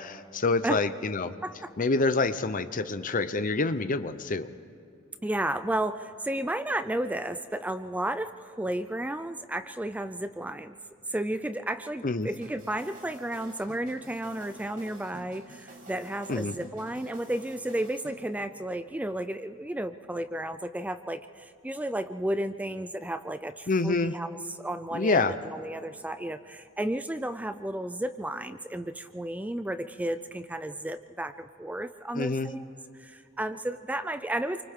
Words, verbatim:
So it's like, you know, maybe there's like some like tips and tricks, and you're giving me good ones too. Yeah, well, so you might not know this, but a lot of playgrounds actually have zip lines. So you could actually, if you Hmm. can find a playground somewhere in your town or a town nearby that has a Hmm. zip line, and what they do, so they basically connect like, you know, like, it- you know, playgrounds, like they have like, usually like wooden things that have like a tree Hmm. house on one end and then Yeah. on the other side, you know, and usually they'll have little zip lines in between where the kids can kind of zip back and forth on those things. Hmm. Um, so that might be, I know it's